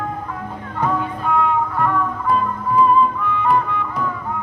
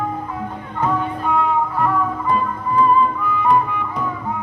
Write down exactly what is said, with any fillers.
(no speech)